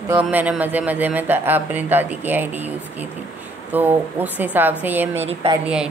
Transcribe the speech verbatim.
तो अब मैंने मज़े मज़े में अपनी दादी की आईडी यूज़ की थी, तो उस हिसाब से ये मेरी पहली आईडी